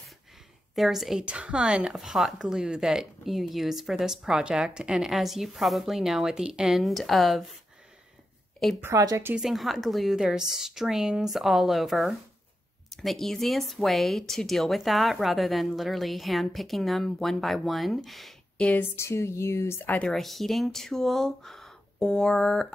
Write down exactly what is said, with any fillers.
There's a ton of hot glue that you use for this project, and as you probably know, at the end of a project using hot glue, there's strings all over. The easiest way to deal with that, rather than literally hand picking them one by one, is to use either a heating tool or